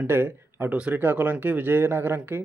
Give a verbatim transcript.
అంటే అటు శ్రీకాకుళంకి విజయనగరంకి